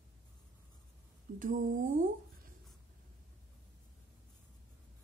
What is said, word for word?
धू